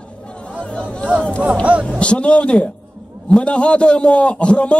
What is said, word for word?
Шановні, ми нагадуємо громаді.